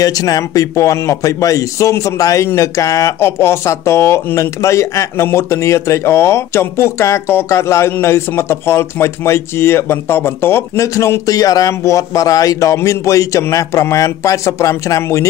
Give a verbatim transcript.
ชนามปีปอนมาไพ่ใบส้มสำได้ในการอบอซาโตหนึ่งได้อะนโมตเนียเตรอจอมพวกกากอการลายในสมรรถพลทำไมทำไมเจียบรรทอบรรทบในขนมตีอารามวอดบารายดอมินไว้จำนะประมาณแปดสิบสามชนามมวยนี้